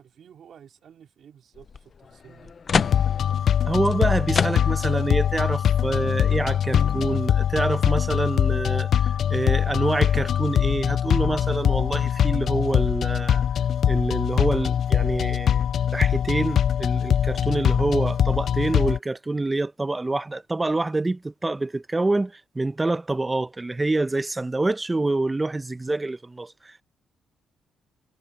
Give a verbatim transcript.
انترفيو هو هيسألني في ايه بالظبط في التفاصيل دي؟ هو بقى بيسألك مثلا ايه، تعرف ايه على الكرتون، تعرف مثلا إيه انواع الكرتون ايه. هتقول له مثلا والله في اللي هو اللي هو يعني ناحيتين، الكرتون اللي هو طبقتين والكرتون اللي هي الطبقة الواحدة. الطبقة الواحدة دي بتتكون من ثلاث طبقات اللي هي زي الساندوتش واللوح الزجزاج اللي في النص.